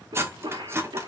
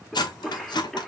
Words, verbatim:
(no speech)